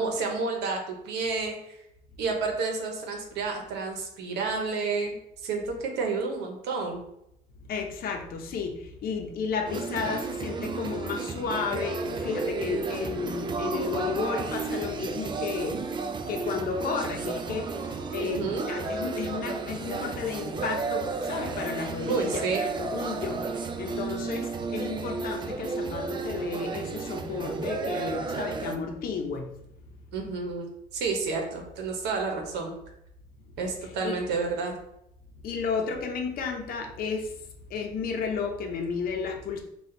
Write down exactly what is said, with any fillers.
se amolda a tu pie y aparte de eso es transpira transpirable. Siento que te ayuda un montón. Exacto, sí. Y, y la pisada se siente como más suave. Fíjate que en, en, en el voleibol pasa lo mismo que, que cuando corres. Es que eh, uh-huh. es, es, una, es un deporte de impacto, ¿sabes? Para las rodillas. Sí. Entonces es importante que el zapato te dé ese soporte que, ¿sabes? Que amortigüe. Uh-huh. Sí, cierto. Tienes toda la razón. Es totalmente y, verdad. Y lo otro que me encanta es, es mi reloj que me mide las pulsaciones